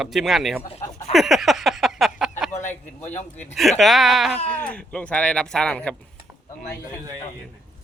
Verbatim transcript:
ทีมงานนี่ครับอันบ่ไรขึ้นบ่ย่อมขึ้นลงสายระดับสารันครับต้องไล่